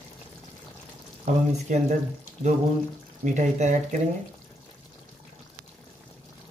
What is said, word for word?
अब हम इसके अंदर दो बूंद मिठाई का ऐड करेंगे